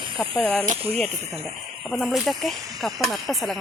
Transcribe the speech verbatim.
കപ്പ നല്ല കുഴിയായിട്ടിട്ടുണ്ട്. അപ്പോൾ നമ്മളിതൊക്കെ കപ്പ നട്ട സ്ഥലങ്ങൾ